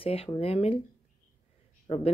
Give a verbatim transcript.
ونعمل ربنا